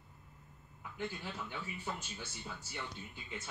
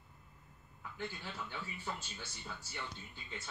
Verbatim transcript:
呢段喺朋友圈瘋傳嘅視頻只有短短嘅七